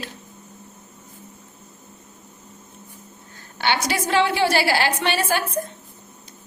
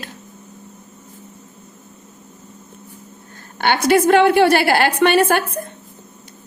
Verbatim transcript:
x dash बराबर क्या हो जाएगा, एक्स माइनस एक्स,